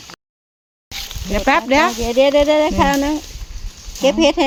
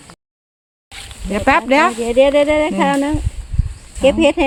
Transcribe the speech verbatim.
เดี๋ยวแป๊บเดี๋ยวเดี๋ยวเดี๋ยวเดี๋ยวข้าวนึงเก็บเพชร